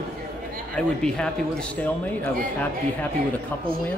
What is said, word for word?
I would be happy with a stalemate. I would have, be happy with a couple wins.